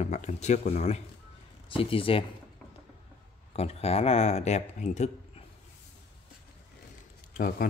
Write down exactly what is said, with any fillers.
Mặt đằng trước của nó này, Citizen còn khá là đẹp hình thức. Rồi con